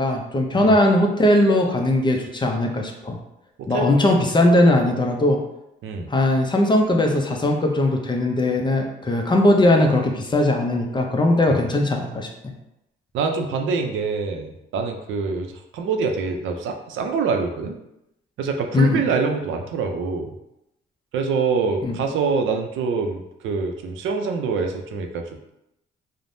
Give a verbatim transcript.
아 좀 편한 호텔로 가는 게 좋지 않을까 싶어. 막 호텔? 엄청 비싼 데는 아니더라도 음. 한 삼 성급에서 사 성급 정도 되는 데는 그 캄보디아는 그렇게 비싸지 않으니까 그런 데가 어. 괜찮지 않을까 싶네. 나는 좀 반대인 게 나는 그 캄보디아 되게 나도 싼, 싼 걸로 알고 있거든. 그래서 약간 풀빌라 음, 이런 것도 많더라고. 그래서 음, 가서 나는 좀 그 좀 수영장도에서 좀 그러니까 좀